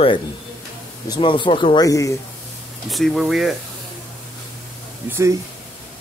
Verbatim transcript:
This motherfucker right here. You see where we at? You see?